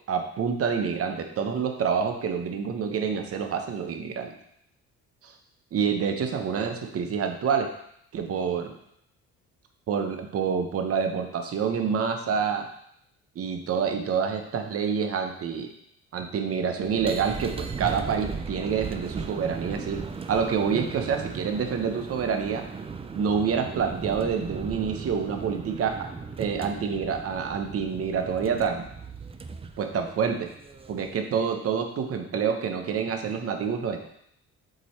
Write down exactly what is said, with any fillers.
a punta de inmigrantes. Todos los trabajos que los gringos no quieren hacer los hacen los inmigrantes. Y de hecho esa es una de sus crisis actuales, que por, por, por, por la deportación en masa y, toda, y todas estas leyes anti, anti-inmigración ilegal, que pues cada país tiene que defender su soberanía. ¿Sí? A lo que voy es que, o sea, si quieres defender tu soberanía, no hubieras planteado desde un inicio una política eh, anti-inmigratoria tan, pues, tan fuerte, porque es que todo, todos tus empleos que no quieren hacer los nativos los